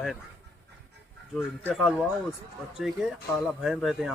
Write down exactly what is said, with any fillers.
बहन जो इंतकाल हुआ उस बच्चे के खाला बहन रहते हैं।